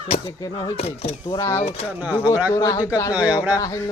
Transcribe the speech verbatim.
के केना होय छै तोरा हमरा कोई दिक्कत नहीं हमरा